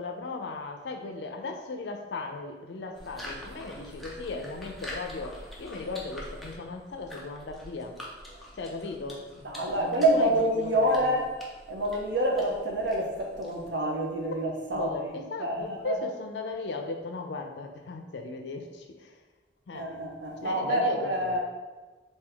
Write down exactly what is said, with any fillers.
La prova, sai, quelle adesso rilassate, rilassate, a me mi dici così, è veramente proprio, io mi ricordo che mi sono alzata e sono andata via, cioè, capito? No, allora, quello è il modo migliore, è il modo migliore per ottenere l'effetto contrario, dire rilassare. Esatto, adesso sono andata via, ho detto no, guarda, grazie, arrivederci. Eh, eh, cioè, no, beh,